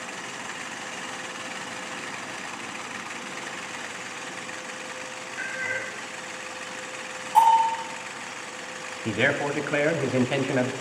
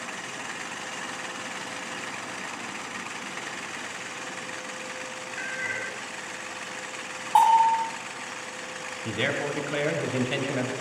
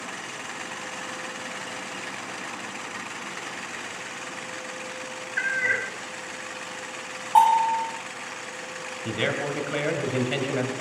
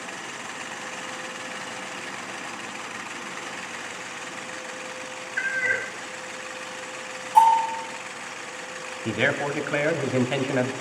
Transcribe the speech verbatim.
He therefore declared his intention of